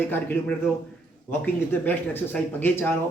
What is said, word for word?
એક આઠ કિલોમીટર તો walking is the best exercise. પગે ચાલો.